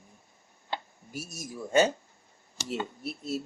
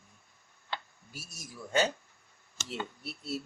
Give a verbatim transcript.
DE जो है ये ये ए